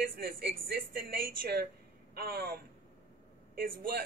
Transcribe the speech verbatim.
business, exist in nature, um, is what